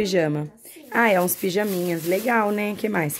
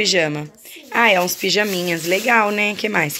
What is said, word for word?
Pijama. Ah, é uns pijaminhas. Legal, né? O que mais?